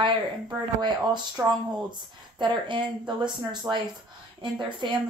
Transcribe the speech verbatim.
fire and burn away all strongholds that are in the listener's life, in their family.